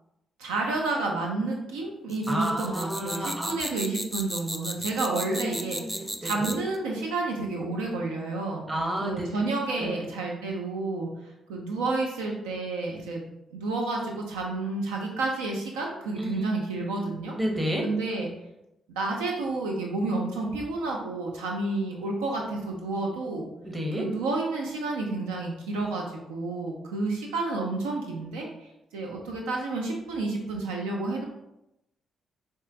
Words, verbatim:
자려다가 만 느낌이 좀 아. 있었던 것 같아요. 십 분에서 이십 분 정도는. 제가 원래 이게 네네. 잠드는데 시간이 되게 오래 걸려요. 아 그 네네네. 저녁에 잘 때도 그 누워 있을 때 이제 누워 가지고 잠자기까지의 시간 그게 굉장히 음. 길거든요. 네네. 근데 낮에도 이게 몸이 엄청 피곤하고 잠이 올 것 같아서 누워도 그 네. 누워 있는 시간이 굉장히 길어 가지고 그 시간은 엄청 긴데 이제 어떻게 따지면 십 분, 이십 분 자려고 해도